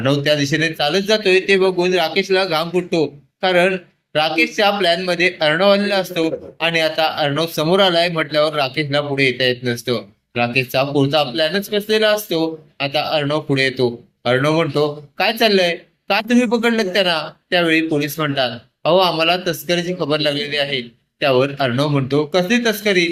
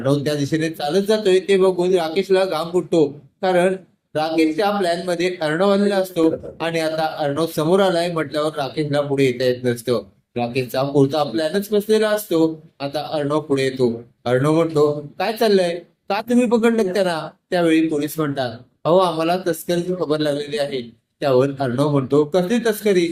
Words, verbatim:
रणव त्या दिशेने चालत जातोय ते बघून राकेशला घाम फुटतो, कारण राकेशच्या प्लॅन मध्ये अर्णव आलेला असतो आणि आता अर्णव समोर आलाय म्हटल्यावर राकेशला पुढे येता येत नसतं. राकेशचा पुढचा प्लॅनच कसलेला असतो. आता अर्णव पुढे येतो. अर्णव म्हणतो, काय चाललंय, का तुम्ही पकडलं त्यांना? त्यावेळी पोलीस म्हणतात, अहो आम्हाला तस्करीची खबर लागलेली आहे. त्यावर अर्णव म्हणतो, कसली तस्करी?